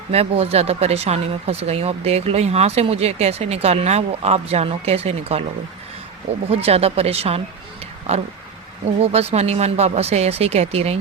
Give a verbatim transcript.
मैं बहुत ज़्यादा परेशानी में फंस गई हूँ। अब देख लो यहाँ से मुझे कैसे निकालना है, वो आप जानो कैसे निकालोगे। वो बहुत ज़्यादा परेशान, और वो बस मनी मन बाबा से ऐसे ही कहती रही